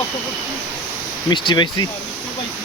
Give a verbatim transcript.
মিষ্টি পাইছি।